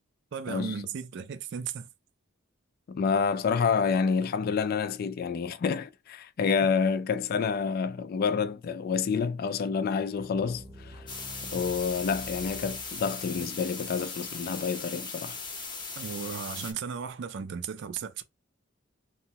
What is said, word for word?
طيب يا عم بس نسيت، لحقت تنسى؟ ما بصراحة يعني الحمد لله إن أنا نسيت يعني. هي كانت سنة مجرد وسيلة أوصل اللي أنا عايزه وخلاص. ولا يعني هي كانت ضغط بالنسبة لي، كنت عايز أخلص منها بأي طريقة بصراحة. وعشان سنة واحدة فانت نسيتها وسقف.